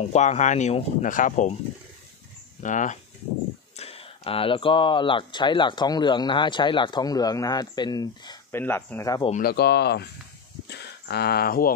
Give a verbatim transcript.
กว้างห้านิ้วนะครับผมนะอ่าแล้วก็หลักใช้หลักทองเหลืองนะฮะใช้หลักทองเหลืองนะฮะเป็นเป็นหลักนะครับผมแล้วก็อ่าห่วง